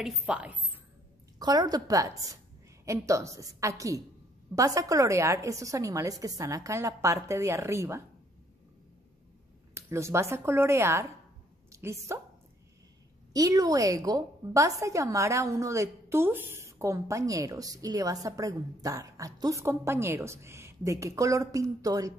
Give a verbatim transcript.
thirty-five. Color the pets. Entonces, aquí vas a colorear estos animales que están acá en la parte de arriba. Los vas a colorear, ¿listo? Y luego vas a llamar a uno de tus compañeros y le vas a preguntar a tus compañeros de qué color pintó el